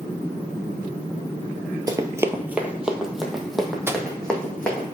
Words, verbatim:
(no speech)